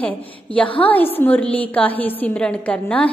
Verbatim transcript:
है। यहाँ इस मुरली का ही सिमरन करना है।